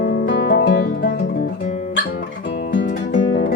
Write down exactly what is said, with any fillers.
(no speech)